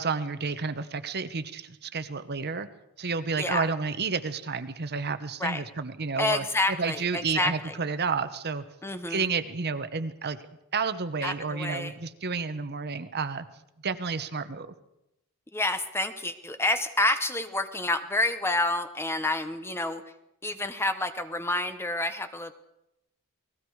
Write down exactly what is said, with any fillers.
on your day kind of affects it if you just schedule it later. So you'll be like, "Oh, I Yeah. don't wanna eat at this time because I have this thing Right. that's coming," you know, or if I Exactly, do eat, I have to exactly. put it off. So getting Mhm. it, you know, in like, out of the way Out of or, the you know, way. just doing it in the morning, uh, definitely a smart move. Yes, thank you. It's actually working out very well, and I'm, you know, even have like a reminder. I have a little